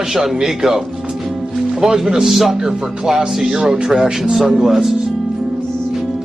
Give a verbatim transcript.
On Nico. I've always been a sucker for classy Euro trash and sunglasses.